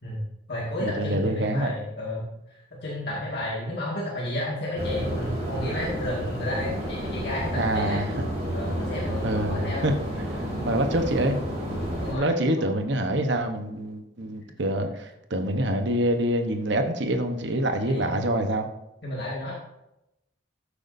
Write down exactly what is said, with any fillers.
Ừ. Bài cuối là chuyên Về về viết đúng không? bài ờ, tập trung tập mấy bài, nếu mà không biết tập bài gì á anh xem mấy chị còn ghi mấy lượt người ta, chị chị gái người ta chạy á. À. Ờ, mình xem luôn Ừ. hỏi nè. Mà bắt chước chị ấy. Đúng Lúc đó rồi. chị ấy tưởng mình cái hỏi sao mình kiểu, tưởng mình cái hỏi đi đi nhìn lén chị ấy không, chị ấy lại chị ấy Thì bả cho hay sao? khi mình lại mình nói